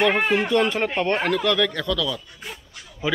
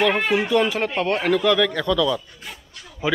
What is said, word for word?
কোনটো অঞ্চলত পাব এনেকুৱা বেগ এশ টকাত।